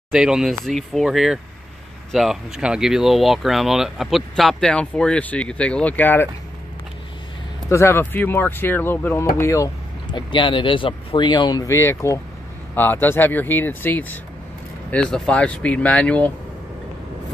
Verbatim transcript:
Update on this Z four here. So I'll just kind of give you a little walk around on it. I put the top down for you so you can take a look at it. It does have a few marks here, a little bit on the wheel. Again, it is a pre-owned vehicle. Uh, it does have your heated seats. It is the five-speed manual.